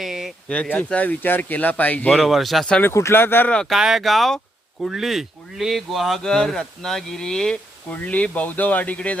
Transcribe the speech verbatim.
याचा विचार केला पाहिजे. बरोबर. शासनाने कुठला तर काय गाव कुडली कुडली गुहागर रत्नागिरी कुडली बौद्धवाडीकडे